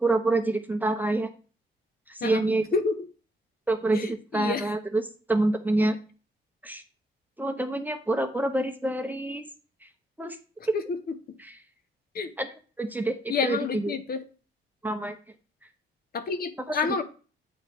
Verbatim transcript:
pura-pura jadi tentara ya, kasiannya itu pura-pura jadi tentara. Terus temen-temennya temen-temennya pura-pura baris-baris. Terus lucu deh itu. Iya emang lucu itu mamanya. Tapi itu anu